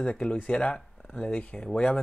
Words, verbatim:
Desde que lo hiciera, le dije, voy a